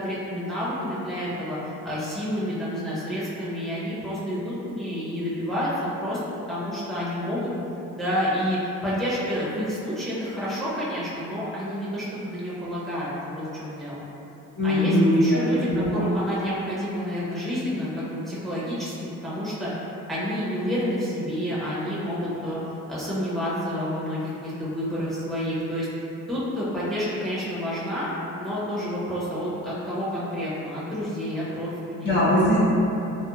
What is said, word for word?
конкретными навыками для этого, а, силами, там, не знаю, средствами, и они просто идут к ней и добиваются просто потому, что они могут, да. И поддержка в их случае- это хорошо, конечно, но они не то чтобы на нее полагаются, вот в чём дело. А есть Мгм. еще люди, которым она необходима, наверно, жизненно, как бы психологически, потому что они не уверены в себе, они могут, э, сомневаться во многих каких-то выборах своих. То есть тут поддержка, конечно, важна, но тоже вопрос: а вот от кого конкретно? От друзей, от родственников? Да, вот здесь